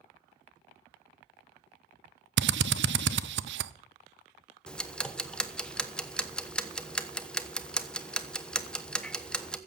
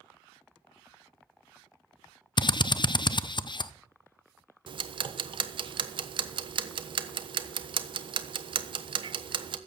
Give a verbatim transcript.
(no speech)